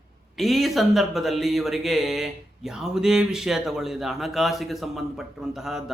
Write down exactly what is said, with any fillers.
ಈ ಸಂದರ್ಭದಲ್ಲಿ ಇವರಿಗೆ ಯಾವುದೇ ವಿಷಯ ತಗೊಳ್ಳಿದ ಹಣಕಾಸಿಗೆ ಸಂಬಂಧಪಟ್ಟಿರುವಂತಹ